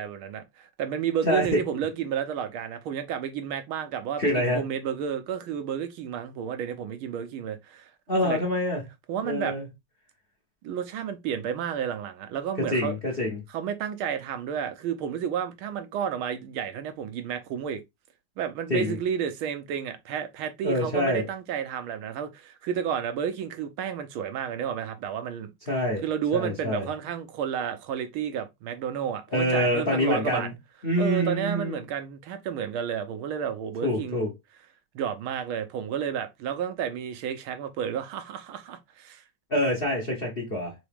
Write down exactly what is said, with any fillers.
แบบนั้นนะแต่มันมีเบอร์เกอร์หนึ่งที่ผมเลิกกินมาแล้วตลอดกาลนะผมยังกลับไปกินแม็กบ้างกับว่าไปกินโฮมเมดเบอร์เกอร์ก็คือเบอร์เกอร์คิงมั้งผมว่าเดี๋ยวนี้ผมไม่กินเบอร์เกอร์คิงเลยอ๋อเหรอทำไมอ่ะผมว่ามันแบบรสชาติมันเปลี่ยนไปมากเลยหลังๆอ่ะแล้วก็เหมือนเขาเขาไม่ตั้งใจทำด้วยคือผมรู้สึกว่าถ้ามันก้อนออกมาใหญ่เท่านี้ผมกินแม็กคุ้มกว่าอีกแบบมัน basically the same thing อ่ะแพตตี้เขาก็ไม่ได้ตั้งใจทำแบบนั้นเขาคือแต่ก่อนนะเบอร์เกอร์คิงคือแป้งมันสวยมากเลยนึกออกไหมครับแต่ว่ามันคือเราดูว่ามันเป็นแบบค่อนข้างคนละคุณภาพกับแมคโดนัลด์อ่ะเพราะจ่ายเพิ่มตั้งร้อยกว่าบาทเออตอนนี้มันเหมือนกันแทบจะเหมือนกันเลยผมก็เลยแบบโหเบอร์เกอร์คิงดรอปมากเลยผมก็เลยแบบแล้วก็ตั้งแต่มีเชคแชกมาเปิดก็เออใช่เชคแชกดีกว่า